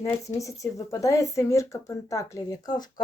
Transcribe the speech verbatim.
Кінець місяців випадає семірка пентаклів, яка вказує